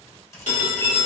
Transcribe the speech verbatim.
(no speech)